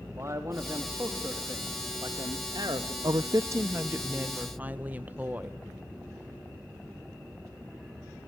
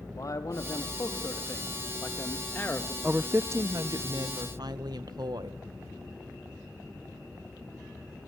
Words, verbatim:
Why, one of them folk sort of thing, like an Arab. Over fifteen hundred men were finally employed.